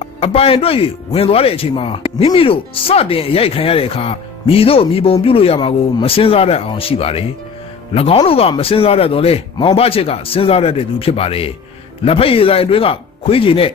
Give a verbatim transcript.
အပိုင်အတွက်၍ဝင်သွားတဲ့အချိန်မှာမိမိတို့စတင်ရိုက်ခံရတဲ့အခါမိတို့မိပုံပြုလို့ရမှာကိုမစင်စားတတ်အောင်ရှိပါတယ်၎င်းတို့ကမစင်စားတတ်တော့လေမောင်ဘချစ်ကစင်စားတတ်တဲ့သူဖြစ်ပါတယ်လက်ဖက်ရည်ဆိုင်အတွင်းကခွေးကြီးနဲ့